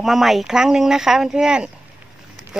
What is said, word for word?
มาใหม่อีกครั้งนึงนะคะเพื่อน